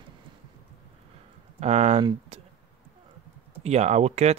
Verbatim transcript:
and yeah, I will create